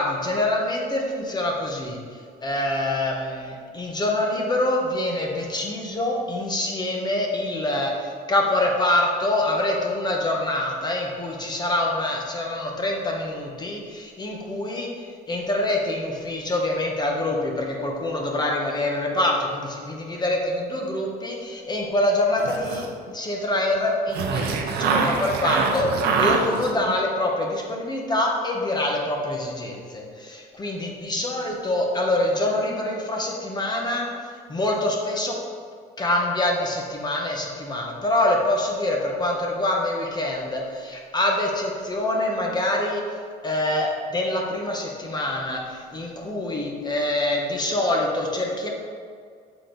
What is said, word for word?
Generalmente funziona così, eh, il giorno libero viene deciso insieme, il capo reparto, avrete una giornata in cui ci sarà una, saranno trenta minuti in cui entrerete in ufficio, ovviamente a gruppi perché qualcuno dovrà rimanere in reparto, quindi vi dividerete in due gruppi e in quella giornata lì si entrerà in ufficio capo reparto e ognuno darà le proprie disponibilità e dirà le proprie esigenze. Quindi di solito, allora il giorno libero infrasettimana molto spesso cambia di settimana in settimana, però le posso dire per quanto riguarda i weekend, ad eccezione magari eh, della prima settimana in cui eh, di solito cerchiamo